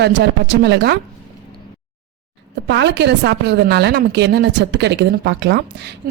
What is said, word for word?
அஞ்சாறு பச்சை மிளகாய். இந்த பாலக்கீரை சாப்பிட்றதுனால நமக்கு என்னென்ன சத்து கிடைக்குதுன்னு பார்க்கலாம்.